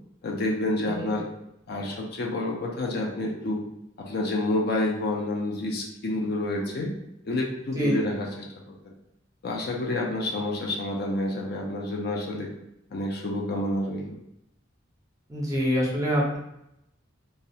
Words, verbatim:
আ দেখবেন যে আপনার আর সবচেয়ে বড় কথা যে আপনি একটু আপনার যে মোবাইল বা অন্যান্য যে স্ক্রিন গুলো রয়েছে এগুলো একটু জি, দূরে রাখার চেষ্টা করবেন। তো আশা করি আপনার সমস্যার সমাধান হয়ে যাবে। আপনার জন্য আসলে অনেক শুভকামনা রইল। জি, আসলে আপ